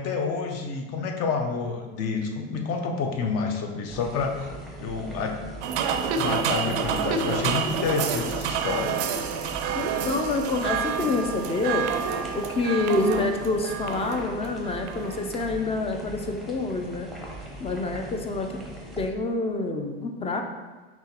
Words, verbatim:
Até hoje, como é que é o amor deles? Me conta um pouquinho mais sobre isso, só para eu matar minha curiosidade, eu achei muito interessante essa história. Não, assim que ele recebeu, o que os médicos falaram, né, na época, não sei se ainda é parecido com hoje, né, mas na época eles falaram que tem um, um prato